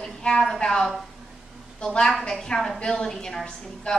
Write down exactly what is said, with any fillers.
We have about the lack of accountability in our city government.